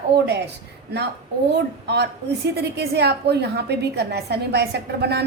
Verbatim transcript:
O dash. ना ओ और इसी तरीके से आपको यहाँ पे भी करना है, सेमी बाइसेक्टर बनाना